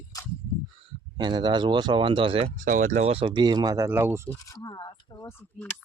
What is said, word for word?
એને તો આજ ઓછો વાંધો છે સૌ એટલે ઓછો ભી માં લાવું છું. હા તો ઓછો ભી